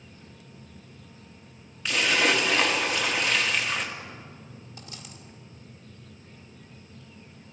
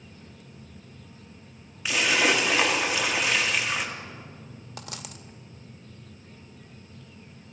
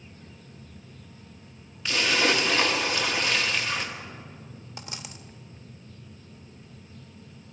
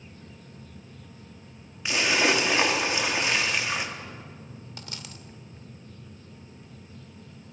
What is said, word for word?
(no speech)